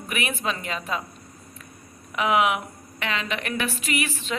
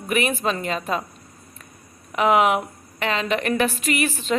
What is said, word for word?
grains बन गया था, एंड इंडस्ट्रीज